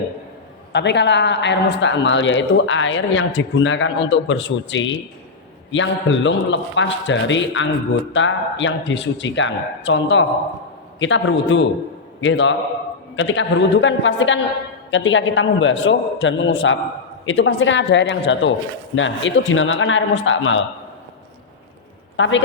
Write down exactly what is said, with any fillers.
Tapi kalau air mustakmal yaitu air yang digunakan untuk bersuci yang belum lepas dari anggota yang disucikan. Contoh, kita berwudu, gitu. Ketika berwudu kan pasti kan ketika kita membasuh dan mengusap itu pasti kan ada air yang jatuh. Nah, itu dinamakan air mustakmal. Tapi